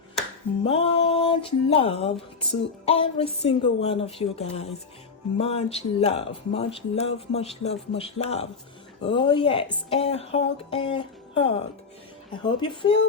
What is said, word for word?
Much love to every single one of you guys. Much love, much love, much love, much love. Oh yes, a hug, a hug. I hope you feel